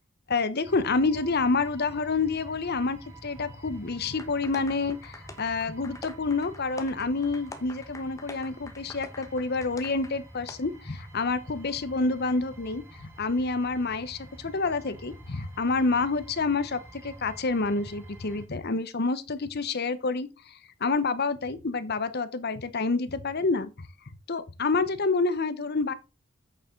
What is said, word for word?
অ্যা দেখুন আমি যদি আমার উদাহরণ দিয়ে বলি, আমার ক্ষেত্রে এটা খুব বেশি পরিমাণে অ্যা গুরুত্বপূর্ণ। কারণ আমি নিজেকে মনে করি আমি খুব বেশি একটা পরিবার ওরিয়েন্টেড পারসন। আমার খুব বেশি বন্ধু-বান্ধব নেই। আমি আমার মায়ের সাথে ছোটবেলা থেকেই, আমার মা হচ্ছে আমার সবথেকে কাছের মানুষ এই পৃথিবীতে। আমি সমস্ত কিছু শেয়ার করি। আমার বাবাও তাই। বাট বাবা তো অত বাড়িতে টাইম দিতে পারেন না। তো আমার যেটা মনে হয় ধরুন বা